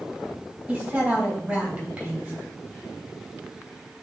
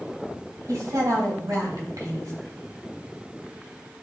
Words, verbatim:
He set out at rapid pace.